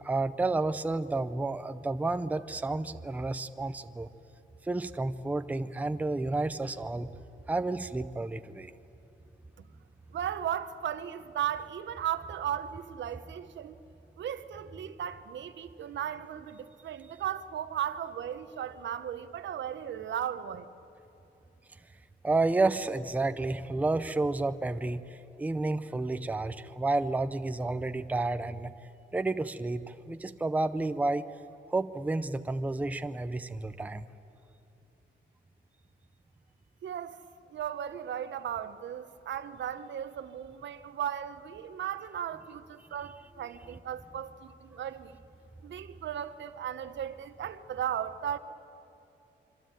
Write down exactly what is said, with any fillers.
Uh, tell ourselves the, wo- the one that sounds irresponsible, feels comforting, and uh, unites us all. I will sleep early today. Well, what's funny is that even after all this realization, we still believe that maybe tonight will be different because hope has a very short memory but a very loud voice. Uh, yes, exactly. Love shows up every evening fully charged, while logic is already tired and ready to sleep, which is probably why hope wins the conversation every single time. Yes, you're very right about this. And then there's a moment while we imagine our future self thanking us for sleeping early, being productive, energetic, and proud that